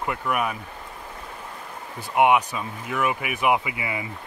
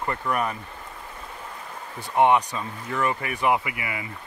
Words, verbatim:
quick run is awesome. Euro pays off again.